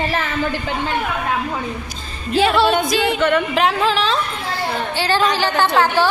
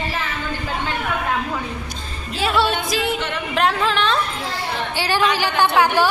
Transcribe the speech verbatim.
आम डिपार्टमेंट ब्राह्मणी ये हूँ ब्राह्मण एड़ा रहा पाद